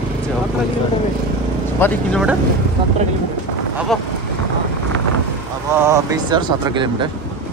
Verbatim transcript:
कति किलोमिटर? सत्रह किलोमिटर। अब अब बीस हजार सत्रह किलोमिटर।